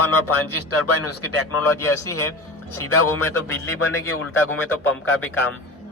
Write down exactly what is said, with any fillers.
और Francis turbine उसकी technology ऐसी है, सीधा घूमे तो बिजली बनेगी, उल्टा घूमे तो पंप का भी काम